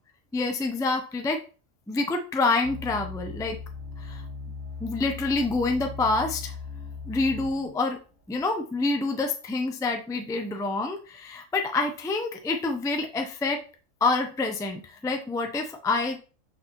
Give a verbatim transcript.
Yes, exactly. Like we could time travel, like literally go in the past, redo, or you know redo the things that we did wrong. But I think it will affect our present. Like what if I